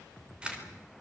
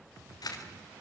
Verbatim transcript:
(no speech)